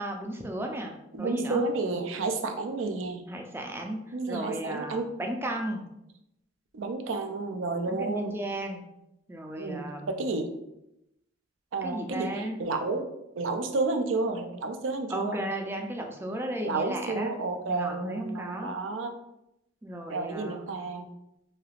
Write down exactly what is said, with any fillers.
À, bún sứa nè, rồi Bún gì nữa? sứa nè, hải sản nè. Hải sản, Nhưng mà hải rồi sản à, anh bánh căn, bánh căn rồi bánh căn Nha luôn. Trang, rồi Ừ. à, Rồi cái gì? Ờ, cái gì cái gì? ta? Lẩu, lẩu sứa ăn chưa? Lẩu sứa ăn Ok, chưa? đi ăn cái lẩu sứa đó đi, nghe Lẩu lạ đó. sứa ok, Sài Gòn thấy không ngon có. đó. Rồi Rồi cái gì nữa à, ta?